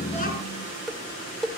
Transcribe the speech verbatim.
(no speech)